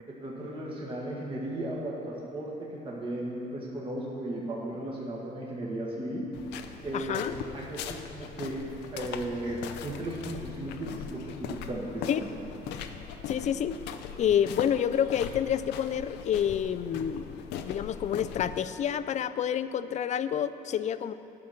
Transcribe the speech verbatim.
De pronto relacionada a la ingeniería o al transporte, que también pues conozco y va muy relacionado con la ingeniería civil. Ajá. Eh, acá pues como que eh, son de los combustibles los que estoy buscando, Sí, ¿cierto? sí, sí, sí. Eh, bueno, yo creo que ahí tendrías que poner, eh, digamos, como una estrategia para poder encontrar algo. Sería como